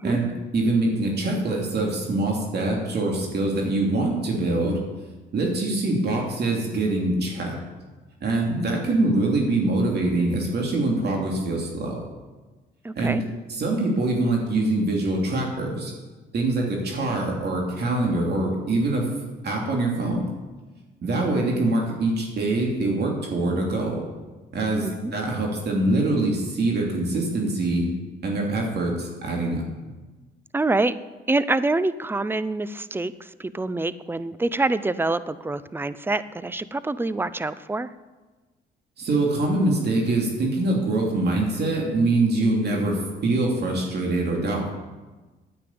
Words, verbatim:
and even making a checklist of small steps or skills that you want to build lets you see boxes getting checked. And that can really be motivating, especially when progress feels slow. And Okay. some people even like using visual trackers, things like a chart or a calendar or even an app on your phone. That way they can mark each day they work toward a goal, as Hmm. that helps them literally see their consistency and their efforts adding up. All right. And are there any common mistakes people make when they try to develop a growth mindset that I should probably watch out for? So, a common mistake is thinking a growth mindset means you'll never feel frustrated or down.